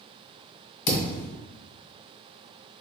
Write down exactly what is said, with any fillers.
(no speech)